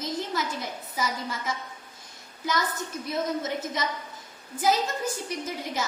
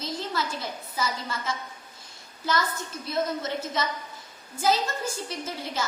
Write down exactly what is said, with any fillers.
വലിയ മാറ്റങ്ങൾ സാധ്യമാക്കാം. പ്ലാസ്റ്റിക് ഉപയോഗം കുറയ്ക്കുക, ജൈവ കൃഷി പിന്തുടരുക,